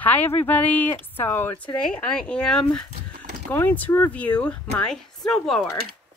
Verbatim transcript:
Hi everybody, so today I am going to review my snowblower.